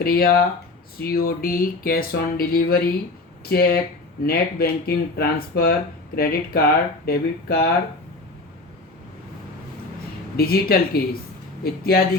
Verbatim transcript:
क्रिया, COD, cash on delivery, check, net banking transfer, credit card, debit card, digital case इत्यादि